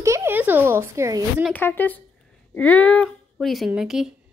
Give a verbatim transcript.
This game is a little scary, isn't it, Cactus? Yeah. What do you think, Mickey?